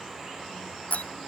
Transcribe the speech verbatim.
(no speech)